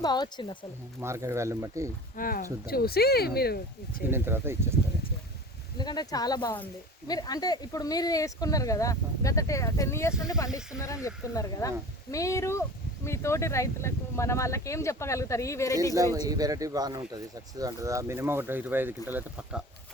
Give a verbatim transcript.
బాగా వచ్చింది అసలు. మార్కెట్ వాల్యూ బట్టి చూసి మీరు తిన్న తర్వాత ఇచ్చేస్తారు. ఎందుకంటే చాలా బాగుంది. మీరు అంటే ఇప్పుడు మీరు వేసుకున్నారు కదా, గత టెన్ ఇయర్స్ నుండి పండిస్తున్నారు అని చెప్తున్నారు కదా, మీరు మీ తోటి రైతులకు మన వాళ్ళకి ఏం చెప్పగలుగుతారు ఈ వెరైటీ? ఈ వెరైటీ బాగానే ఉంటుంది, సక్సెస్ ఉంటుంది. మినిమం ఒక ఇరవై ఐదు క్వింటాలు అయితే పక్కా